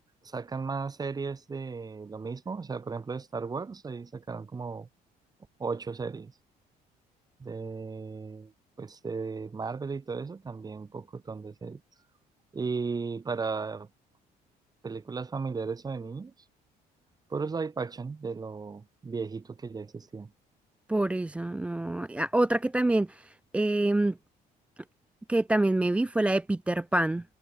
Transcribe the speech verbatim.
sacan más series de lo mismo. O sea, por ejemplo, de Star Wars, ahí sacaron como ocho series. De, pues, de Marvel y todo eso, también un pocotón de series. Y para películas familiares o de niños, puros live action de lo viejito que ya existía. Por eso, no. Ah, otra que también, em, que también me vi fue la de Peter Pan.